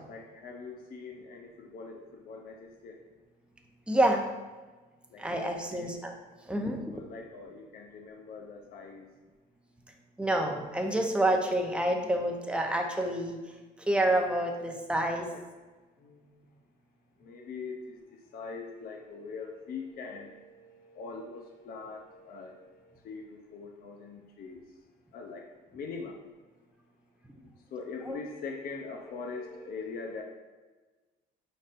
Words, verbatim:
Like, have you seen any football football matches there? Yeah, Like, I, I've seen some. Hmm. so like, uh, you can remember the size. No, I'm just watching. I don't uh, actually care about the size. Maybe it is the size like where we can almost plant uh, three to four thousand trees, uh, like minimum. So every second, a forest area that